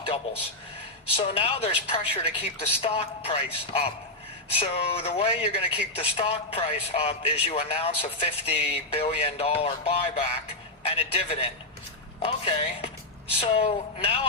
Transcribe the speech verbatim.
doubles. So now there's pressure to keep the stock price up. So the way you're going to keep the stock price up is you announce a fifty billion dollars buyback and a dividend. Okay, so now